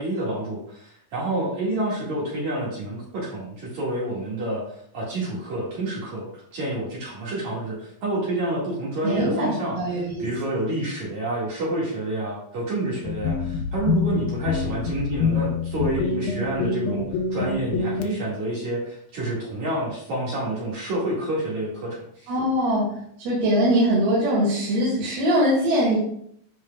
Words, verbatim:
A 的帮助。然后 A 当时给我推荐了几门课程，就作为我们的啊、基础课、通识课，建议我去尝试尝试。他给我推荐了不同专业的方向，好有意思。比如说有历史的呀，有社会学的呀，有政治学的呀。他说，如果你不太喜欢经济呢，那作为一个学院的这种专业，你还可以选择一些就是同样方向的这种社会科学类的课程。哦，就是给了你很多这种实实用的建议。